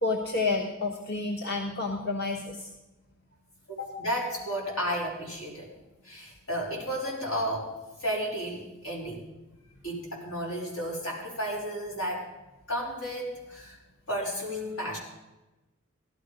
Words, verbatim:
portrayal of dreams and compromises. That's what I appreciated. Uh, it wasn't a fairy tale ending. It acknowledged the sacrifices that come with pursuing passion.